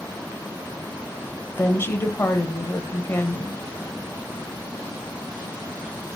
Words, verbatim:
Then she departed with her companion.